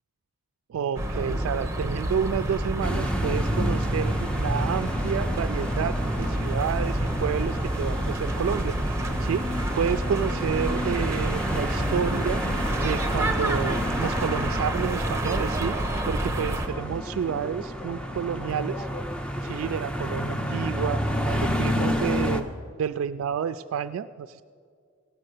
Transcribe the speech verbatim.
Ok, Sara, teniendo unas dos semanas puedes conocer la amplia variedad de ciudades y pueblos que te va a ofrecer Colombia, ¿sí? Puedes conocer eh, la historia de cuando nos colonizaron los españoles, ¿sí? Porque pues tenemos ciudades muy coloniales, ¿sí? De la colonia antigua, cuando venimos de- del reinado de España, no sé